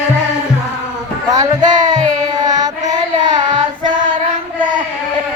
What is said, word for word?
फल गए